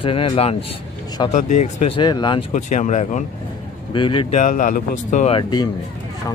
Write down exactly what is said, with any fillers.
ট্রেনে লাঞ্চ শতাব্দী এক্সপ্রেসে লাঞ্চ করছি আমরা এখন। বিউলির ডাল, আলু পোস্ত আর ডিম।